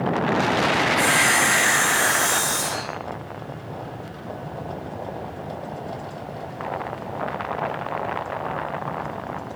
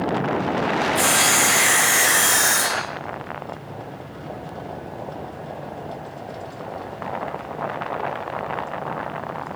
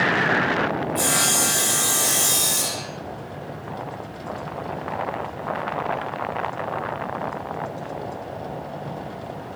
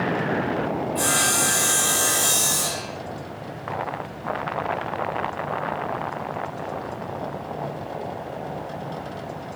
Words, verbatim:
(no speech)